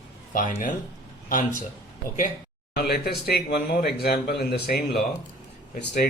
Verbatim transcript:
final answer. Okay. Now let us take one more example in the same law, which states